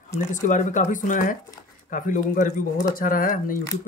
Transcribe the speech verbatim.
हमने तो इसके बारे में काफ़ी सुना है, काफ़ी लोगों का रिव्यू बहुत अच्छा रहा है। हमने यूट्यूब